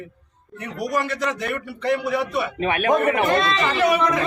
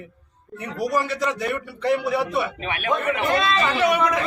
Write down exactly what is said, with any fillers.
ನೀವು ಹೋಗುವಂಗಿದ್ರೆ ದಯವಿಟ್ಟು ನಿಮ್ ಕೈ ಮುಗಿದು ನೀವು ಅಲ್ಲೇ ಹೋಗ್ಬಿಡ್ರಿ.